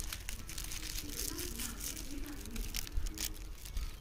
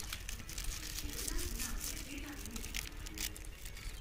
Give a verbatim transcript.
(no speech)